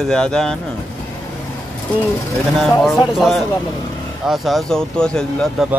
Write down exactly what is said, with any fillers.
ज़्यादा है ना, इतना सात सौ उत्तर से दबा